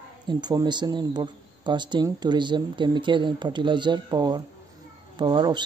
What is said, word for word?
information and broadcasting, tourism, chemical and fertilizer, power, power of